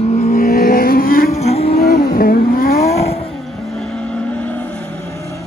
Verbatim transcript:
(no speech)